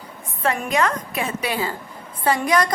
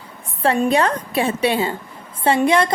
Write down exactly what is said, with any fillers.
संज्ञा कहते हैं। संज्ञा